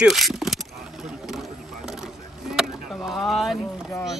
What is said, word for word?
Shoot. Come on. Oh, God.